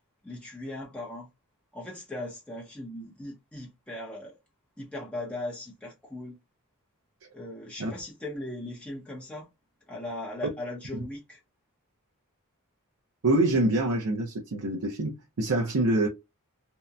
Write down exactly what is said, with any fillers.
les tuer un par un. En fait, c'était un, c'était un film hy- hyper, euh, hyper badass, hyper cool. Euh, je sais pas si t'aimes les, les films comme ça, à la, à la, à la John Wick. Oui, oui, j'aime bien, ouais, j'aime bien ce type de, de film. Mais c'est un film de,